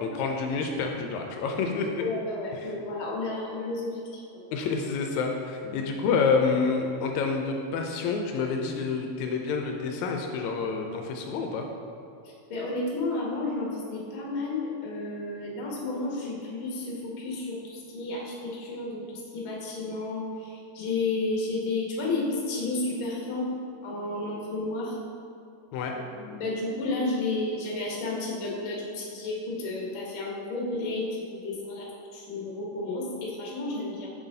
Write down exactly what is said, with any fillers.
On prend du muscle, perdre du gras, tu vois. Ouais, ouais, ouais, donc voilà, on a les deux objectifs, quoi. C'est ça. Et du coup, euh, en termes de passion, tu m'avais dit que t'aimais bien le dessin. Est-ce que genre euh, t'en fais souvent ou pas? Ben, honnêtement, avant, j'en faisais pas mal. Euh, là, en ce moment, je suis plus focus sur tout ce qui est architecture, donc tout ce qui est bâtiment. J'ai, j'ai des, tu vois, les stylos super fins en encre noire. Ouais. Ben, du coup, là, je vais, j'avais acheté un petit bloc-notes. Je me suis dit, écoute, euh, t'as fait un gros break de dessin, là, faut que tu recommences. Et franchement, j'aime bien.